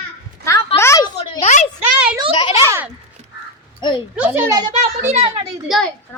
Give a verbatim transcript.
நான் பாஸ் போடுவேன் गाइस டேய் லூசு ஏய் லூசு இல்ல பா முடியல நடக்குது